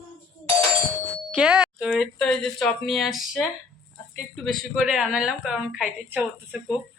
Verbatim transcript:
কে তো এই তো এই যে চপ নিয়ে আসছে, আজকে একটু বেশি করে আনালাম কারণ খাইতে ইচ্ছা করতেছে খুব।